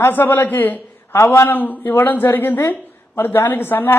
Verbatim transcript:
మహాసభలకి ఆహ్వానం ఇవ్వడం జరిగింది. మరి దానికి సన్నాహ